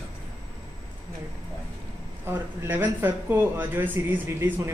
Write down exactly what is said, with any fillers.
और eleventh Feb को जो है सीरीज रिलीज होने